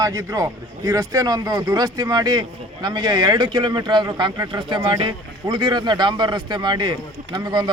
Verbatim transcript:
ಆಗಿದ್ರು ಈ ರಸ್ತೆನೊಂದು ದುರಸ್ತಿ ಮಾಡಿ ನಮಗೆ ಎರಡು ಕಿಲೋಮೀಟರ್ ಆದರೂ ಕಾಂಕ್ರೀಟ್ ರಸ್ತೆ ಮಾಡಿ ಉಳಿದಿರೋದನ್ನ ಡಾಂಬರ್ ರಸ್ತೆ ಮಾಡಿ ನಮಗೊಂದು